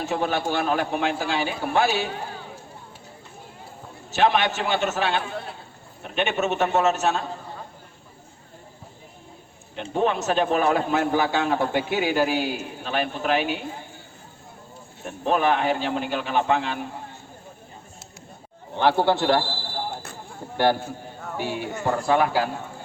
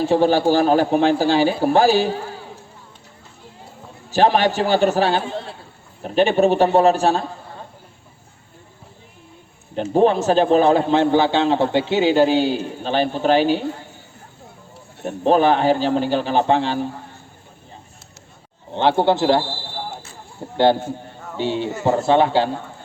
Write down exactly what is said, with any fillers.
Coba dilakukan oleh pemain tengah ini kembali. Syama F C mengatur serangan. Terjadi perebutan bola di sana. Dan buang saja bola oleh pemain belakang atau bek kiri dari Nelayan Putra ini. Dan bola akhirnya meninggalkan lapangan. Lakukan sudah dan dipersalahkan.